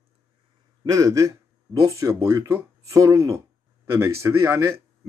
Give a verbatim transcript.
Ne dedi? Dosya boyutu sorunlu demek istedi. Yani